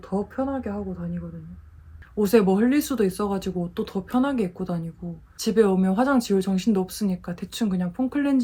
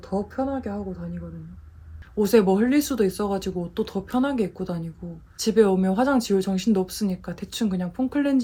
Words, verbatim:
더 편하게 하고 다니거든요. 옷에 뭐 흘릴 수도 있어가지고 옷도 더 편하게 입고 다니고 집에 오면 화장 지울 정신도 없으니까 대충 그냥 폼 클렌징